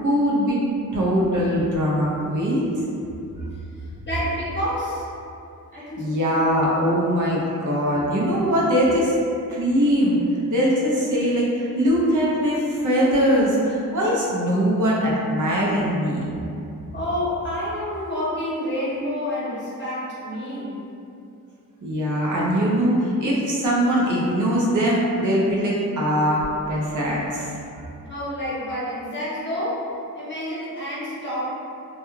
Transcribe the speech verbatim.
Who would be total drama queens? Like peacocks? I think so. Yeah, oh my god. You know what? They'll just scream. They'll just say, like, look at my feathers. Why is no one admiring me? Oh, I know walking rainbow and respect me. Yeah, and you know, if someone ignores them, they'll be like, ah, peasants. Oh, like, but insects though? Imagine ants talk